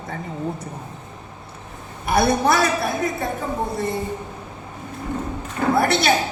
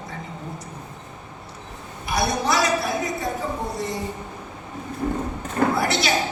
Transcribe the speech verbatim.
தண்ணி ஊற்றணும். அது மாதிரி கல்வி கற்கும் போது படிங்க.